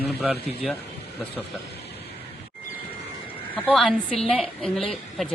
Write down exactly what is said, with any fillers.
നിങ്ങൾ പ്രാർത്ഥിക്കുക. Best of luck. അപ്പോൾ അൻസിലിനെ നിങ്ങൾ